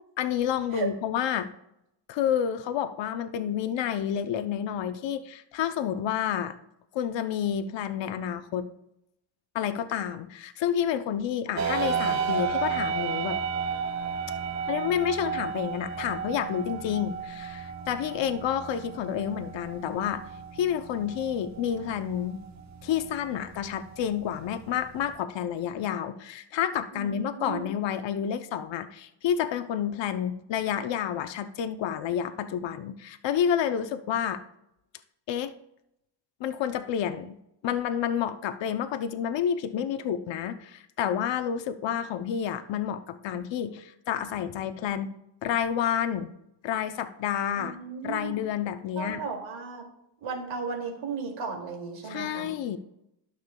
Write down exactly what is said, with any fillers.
อันนี้ลองดูเพราะว่าคือเขาบอกว่ามันเป็นวินัยเล็กๆน้อยๆที่ถ้าสมมติว่าคุณจะมีแพลนในอนาคตอะไรก็ตามซึ่งพี่เป็นคนที่อ่ะถ้าในสามปีพี่ก็ถามหนูแบบอันนี้ไม่ไม่เชิงถามไปอย่างนั้นนะถามเพราะอยากรู้จริงๆแต่พี่เองก็เคยคิดของตัวเองเหมือนกันแต่ว่าพี่เป็นคนที่มีแพลนที่สั้นอะจะชัดเจนกว่าแมกมากมากกว่าแพลนระยะยาวถ้ากลับกันในเมื่อก่อนในวัยอายุเลขสองอะ พี่จะเป็นคนแพลนระยะยาวอะชัดเจนกว่าระยะปัจจุบันแล้วพี่ก็เลยรู้สึกว่าเอ๊ะมันควรจะเปลี่ยนมันมันมันเหมาะกับตัวเองมากกว่าจริงๆมันไม่มีผิดไม่มีถูกนะแต่ว่ารู้สึกว่าของพี่อะมันเหมาะกับการที่จะใส่ใจแพลนรายวันรายสัปดาห์อืรายเดือนแบบมชเนี้อยบแบบว่าวันเอาวันนี้พรุ่งนี้ก่อนอะไรอย่างนี้ใช่ไหมใช่คะ